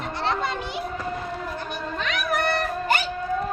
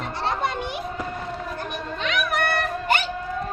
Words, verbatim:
Ano, Mami?